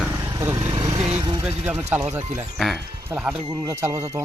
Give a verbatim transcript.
কত এই গরুটা যদি আমরা চাল ভাজা কিনা, হ্যাঁ, তাহলে হাটের গরুগুলো চাল ভাজা তো